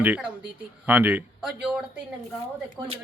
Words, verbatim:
ਕੜਾਉਂਦੀ ਤੀ ਹਾਂਜੀ ਉਹ ਜੋੜ ਤੇ ਨੰਗਾ ਉਹ ਦੇਖੋ